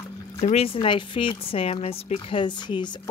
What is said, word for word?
The reason I feed Sam is because he's